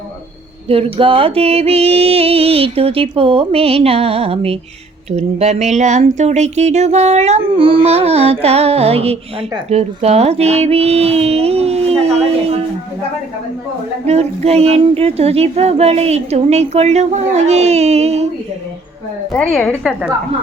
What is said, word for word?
துர்காதேவி துதிப்போமே துன்பமெல்லாம் துடைத்திடுவாள் அம்மா தாயே. துர்காதேவி துர்கா என்று துதிப்பவளை துணை கொள்ளுவாயே.